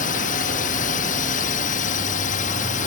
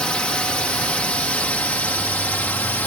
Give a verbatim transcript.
(no speech)